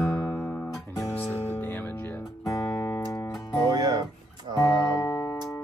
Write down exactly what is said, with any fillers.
And you haven't said the damage yet. Oh yeah. Um,